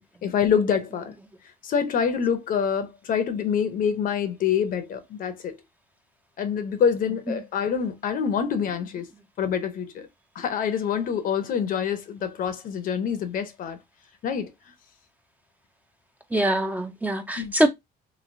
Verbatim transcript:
if I look that far. So I try to look, uh, try to be- make make my day better. That's it. And th- because then uh, I don't I don't want to be anxious for a better future. I, I just want to also enjoy this, the process. The journey is the best part, right? Yeah, yeah. So